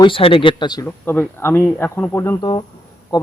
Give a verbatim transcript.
ওই সাইডে গেটটা ছিল। তবে আমি এখনো পর্যন্ত